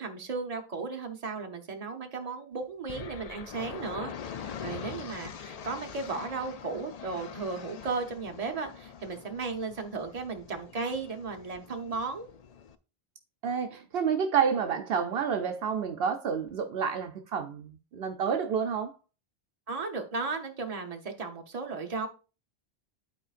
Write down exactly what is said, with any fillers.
hầm xương, rau củ để hôm sau là mình sẽ nấu mấy cái món bún miến để mình ăn sáng nữa. Rồi nếu như mà có mấy cái vỏ rau củ, đồ thừa hữu cơ trong nhà bếp á, thì mình sẽ mang lên sân thượng cái mình trồng cây để mình làm phân bón. Ê, thế mấy cái cây mà bạn trồng á, rồi về sau mình có sử dụng lại làm thực phẩm lần tới được luôn hông? Có, được đó, nói chung là mình sẽ trồng một số loại rau